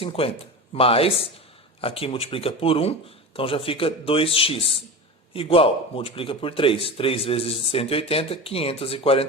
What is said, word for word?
cinquenta. Mais, aqui multiplica por um, então já fica dois x. Igual, multiplica por três. três vezes cento e oitenta, quinhentos e quarenta.